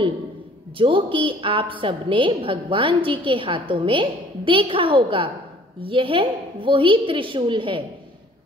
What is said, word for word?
जो कि आप सबने भगवान जी के हाथों में देखा होगा। यह वही त्रिशूल है